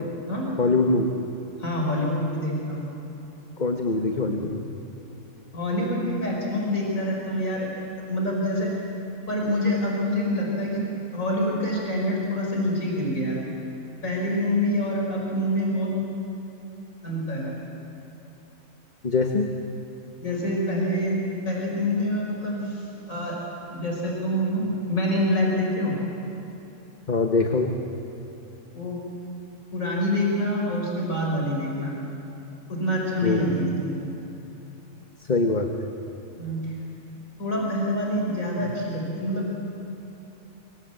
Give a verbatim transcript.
Hollywood movie? हाँ, Hollywood भी देखता हूँ। कौन सी मूवी देखी हॉलीवुड में? हॉलीवुड की मैक्सिमम देखता रहता हूँ यार, मतलब जैसे, पर मुझे अब मुझे लगता है कि हॉलीवुड का स्टैंडर्ड थोड़ा-सा नीचे गिर गया है। पहले की मूवी और अब की मूवी में बहुत अंतर है। जैसे? जैसे पहले पहले की मूवी में मतलब अ, जैसे तुम मैन इन ब्लैक देखते हो? हाँ, देखा हूँ। वो पुरानी देखना और उसके बाद वाली देखना, उतना अच्छा नहीं हम्म, लगेगी तुमको। सही बात है। हुँ, थोड़ा पहले वाली ज़्यादा अच्छी लगती है, मतलब